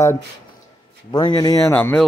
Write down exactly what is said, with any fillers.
Bringing in a mill